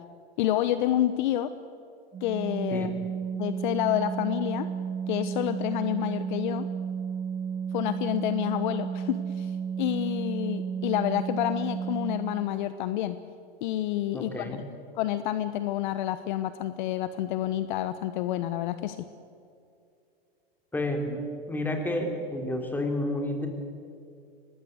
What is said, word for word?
Y luego yo tengo un tío que, de este lado de la familia, que es solo tres años mayor que yo. Fue un accidente de mis abuelos. y, y la verdad es que para mí es como un hermano mayor también. Y, okay. y con, él, con él también tengo una relación bastante, bastante bonita, bastante buena, la verdad es que sí. Pues mira que yo soy muy